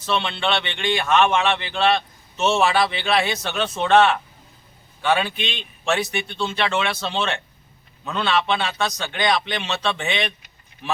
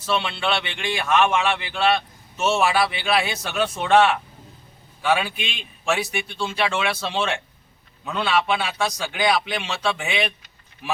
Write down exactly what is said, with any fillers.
उत्सव मंडळ वेगळी, हा वाडा वेगळा, तो वाडा वेगळा, हे सगळं सोडा, कारण की परिस्थिती तुमच्या डोळ्यासमोर आहे. म्हणून आपण आता सगळे आपले मतभेद